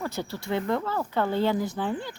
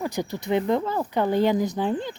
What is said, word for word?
Оце тут вибивалка, але я не знаю, ні,